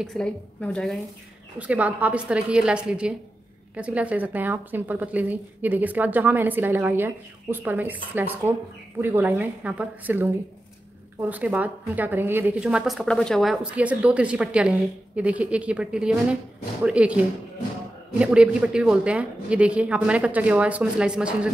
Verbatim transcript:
एक सिलाई में हो जाएगा ये। उसके बाद आप इस तरह की ये लेस लीजिए, कैसी भी लेस ले सकते हैं आप, सिंपल पतली सी। ये देखिए, इसके बाद जहाँ मैंने सिलाई लगाई है उस पर मैं इस लेस को पूरी गोलाई में यहाँ पर सिल दूँगी। और उसके बाद हम क्या करेंगे, ये देखिए जो हमारे पास कपड़ा बचा हुआ है उसकी ऐसे दो तिरछी पट्टियाँ लेंगे। ये देखिए, एक ये पट्टी ली है मैंने और एक ये, इन्हें उरेब की पट्टी भी बोलते हैं। ये देखिए यहाँ पर मैंने कच्चा किया हुआ है, इसको मैं सिलाई मशीन से